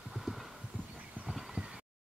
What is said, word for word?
(no speech)